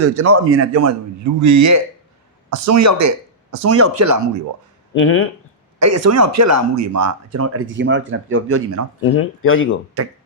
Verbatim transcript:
ကျွန်တော်အမြင်နဲ့ပြောမှဆိုရင်လူတွေရဲ့အစွန်းရောက်တဲ့အစွန်းရောက်ဖြစ်လာမှုတွေပေါ့อือဟึအဲ့အစွန်းရောက်ဖြစ်လာမှုတွေမှာကျွန်တော်အဲ့ဒီဒီမှာတော့ကျွန်တော်ပြောပြောကြည့်မယ်နော်อือဟึပြောကြည့်ကို